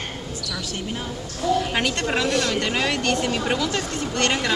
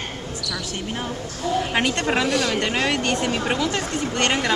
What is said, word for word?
Star Saving Up. Anita Fernández noventa y nueve dice, mi pregunta es que si pudieran grabar